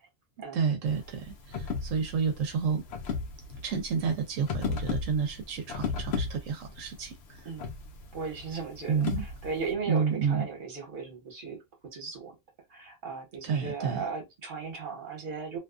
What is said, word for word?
对对对，所以说有的时候趁现在的机会，我觉得真的是去闯一闯是特别好的事情。嗯，我也是这么觉得。嗯对，有因为有这个条件，嗯嗯，有这个机会，为什么不去不去做？对吧？啊，尤其是对对，呃闯一闯，而且如